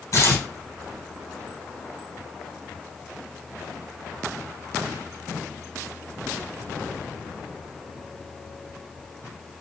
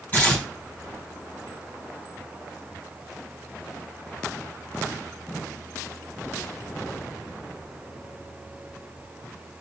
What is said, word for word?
(no speech)